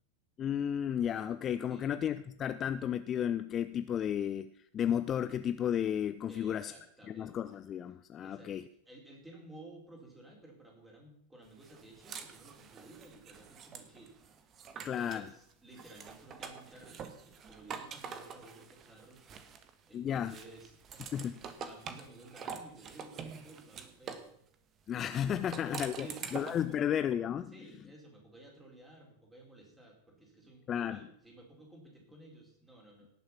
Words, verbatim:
Mm, ya, ok, como que no tienes que estar tanto metido en qué tipo de, de motor, qué tipo de configuración, y demás Exactamente. cosas, digamos. Ah, ok. Exacto. Él, él tiene un modo profesional, pero para jugar am- con amigos así de chill, que uno lo configura y juega así como chill. Porque Claro, es literalmente uno tiene muchas referencias. Como yo soy fanático de, de carros, ya. entonces van mis amigos ganando y yo digo, lo hago pues, lo hago pues. Entonces, Lo debes perder, digamos. sí, eso, me pongo ahí a trolear, me pongo ahí a molestar, porque es que soy un Claro. brutal. Si me pongo a competir con ellos, no, no, no.